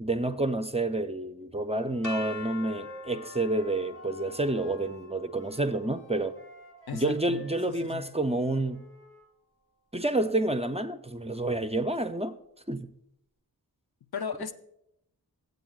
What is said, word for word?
de no conocer el robar, no, no me excede de, pues, de hacerlo o de, o de conocerlo, ¿no? Pero yo, yo, Exacto, yo lo sí, vi sí. más como un, pues ya los tengo en la mano, pues me los voy a llevar, ¿no? Pero es,